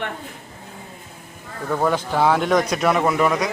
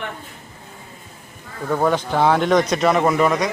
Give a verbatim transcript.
ഇതുപോലെ സ്റ്റാൻഡിൽ വെച്ചിട്ടാണ് കൊണ്ടുപോകുന്നത്.